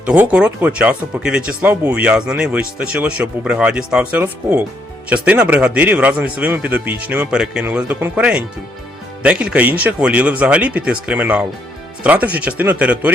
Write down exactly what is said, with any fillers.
Того короткого часу, поки В'ячеслав був ув'язнений, вистачило, щоб у бригаді стався розкол. Частина бригадирів разом зі своїми підопічними перекинулась до конкурентів. Декілька інших воліли взагалі піти з криміналу. Втративши частину території,